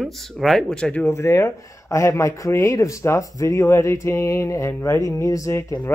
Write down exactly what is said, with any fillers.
right, which I do over there. I have my creative stuff, video editing and writing music and